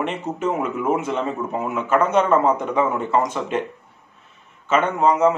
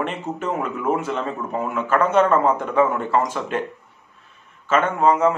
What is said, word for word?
உடனே கூப்பிட்டு உங்களுக்கு லோன்ஸ் எல்லாமே கொடுப்பாங்க. உன்னை கடன்காரனை மாத்துறது தான் அவனுடைய கான்செப்டே. கடன் வாங்காம